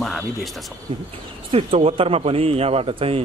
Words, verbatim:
हामी व्यस्त छौँ। यस्तै चौहत्तरमा पनि यहाँबाट चाहिँ